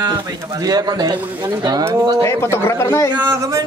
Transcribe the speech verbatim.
Dia pa dahil. Eh, photographer na eh.